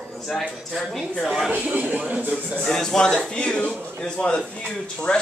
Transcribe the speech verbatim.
Exactly. Terrapin Carolina. It is one of the few. It is one of the few terrestrial.